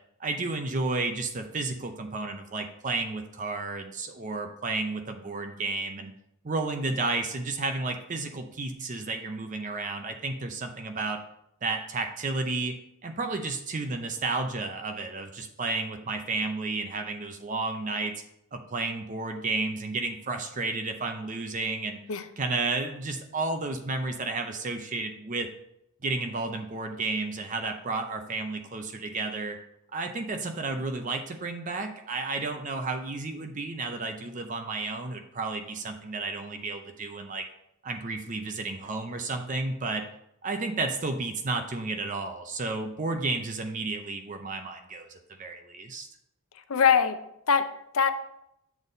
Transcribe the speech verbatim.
I do enjoy just the physical component of like playing with cards or playing with a board game and rolling the dice and just having like physical pieces that you're moving around. I think there's something about that tactility and probably just to the nostalgia of it, of just playing with my family and having those long nights of playing board games and getting frustrated if I'm losing and kind of just all those memories that I have associated with getting involved in board games and how that brought our family closer together. I think that's something I would really like to bring back. I, I don't know how easy it would be now that I do live on my own. It would probably be something that I'd only be able to do when like I'm briefly visiting home or something, but I think that still beats not doing it at all. So board games is immediately where my mind goes at the very least. Right. That that